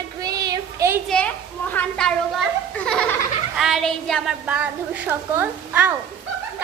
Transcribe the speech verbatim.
এই যে মহান তারকা আর এই যে আমার বান্ধব সকল আও